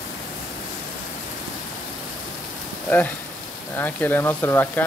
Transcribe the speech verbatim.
Eh, anche le nostre vacanze